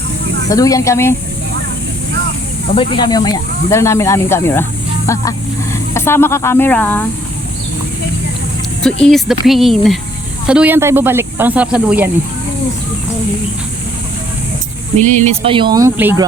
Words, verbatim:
Sa duyan kami. Pabalik din kami mamaya. Dala namin aming camera. Kasama ka camera. To ease the pain. Sa duyan tayo babalik. Parang sarap sa duyan eh. Nililinis pa yung playground.